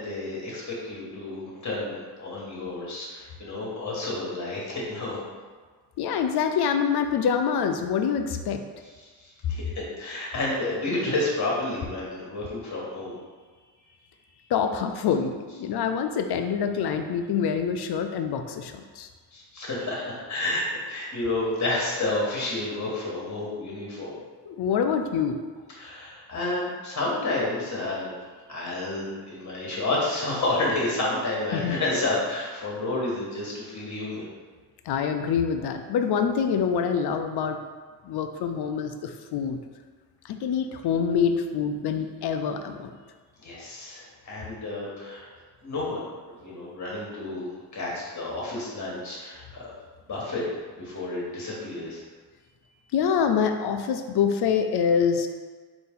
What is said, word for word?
they expect you to turn on yours, you know, also like, no. Yeah, exactly. I'm in my pajamas. What do you expect? And uh, do you dress properly when working from home? Top half only. You know, I once attended a client meeting wearing a shirt and boxer shorts. You know, that's the official work from home uniform. What about you? Um, sometimes um, I'll in my shorts all day. Sometimes I'll dress up for no reason just to feel human. I agree with that. But one thing, you know, what I love about work from home is the food. I can eat homemade food whenever I want. Yes, and uh, no one, you know, running to catch the office lunch uh, buffet before it disappears. Yeah, my office buffet is